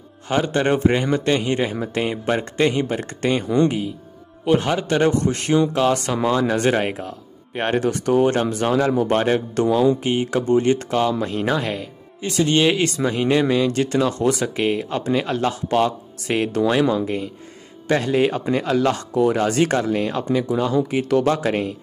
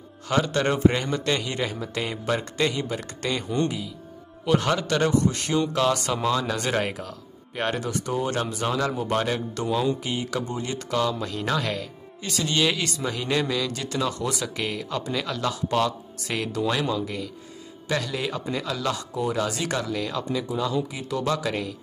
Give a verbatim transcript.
हर तरफ रहमतें ही रहमतें, बरकतें ही बरकतें होंगी और हर तरफ खुशियों का समा नजर आएगा। प्यारे दोस्तों, रमजान अल मुबारक दुआओं की कबूलियत का महीना है, इसलिए इस महीने में जितना हो सके अपने अल्लाह पाक से दुआएं मांगें। पहले अपने अल्लाह को राजी कर लें, अपने गुनाहों की तौबा करें